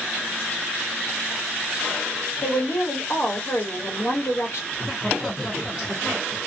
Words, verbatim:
They were nearly all hurrying in one direction.